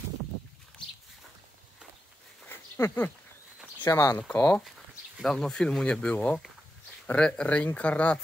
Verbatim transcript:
Siemanko. Dawno filmu nie było. Re reinkarnacja.